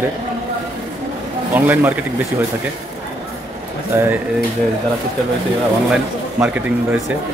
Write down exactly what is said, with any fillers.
Online marketing বেশি হয়ে থাকে, এই যে যারা চুপচাপ রয়েছে এরা অনলাইন মার্কেটিং রয়েছে।